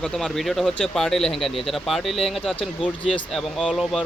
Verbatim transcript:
তোমার ভিডিওটা হচ্ছে পার্টি লেহেঙ্গা নিয়ে। যারা পার্টি লেহেঙ্গা চাচ্ছেন গর্জিয়াস এবং অল ওভার